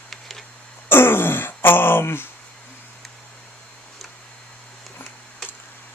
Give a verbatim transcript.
um